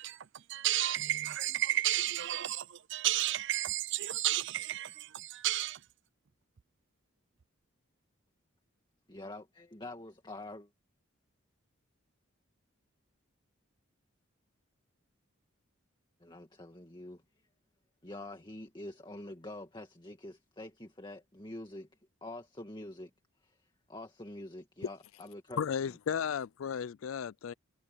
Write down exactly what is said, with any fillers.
Yeah, that, that was our. And I'm telling you, y'all, he is on the go. Pastor Jenkins, thank you for that music. Awesome music. Awesome music. Y'all, I'm encouraging Praise you. God, praise God. Thank